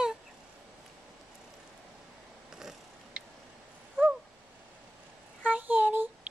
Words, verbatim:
Oh. Hi, Annie.